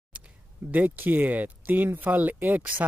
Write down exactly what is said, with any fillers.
देखिए तीन फल एक साथ